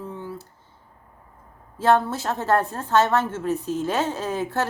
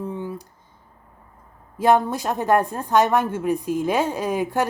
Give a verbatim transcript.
yanmış affedersiniz hayvan gübresiyle e, karıştırıyoruz.